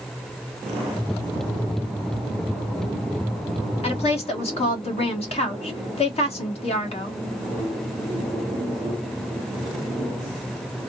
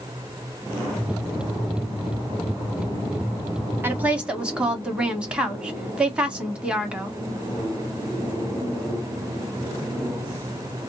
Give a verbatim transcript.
At a place that was called the Ram's Couch, they fastened the Argo.